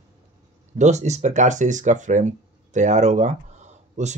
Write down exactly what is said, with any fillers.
दोस्त इस प्रकार से इसका फ्रेम तैयार होगा। उस